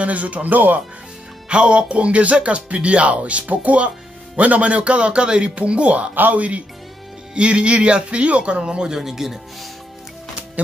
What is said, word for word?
wanazotondoa hawakuongezeka spidi yao, isipokuwa wenda maeneo kadha wa kadha ilipungua au ili ili iliathiriwa kwa namna moja au nyingine.